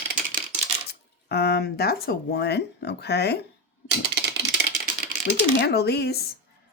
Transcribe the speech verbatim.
Um, that's a one. Okay. We can handle these.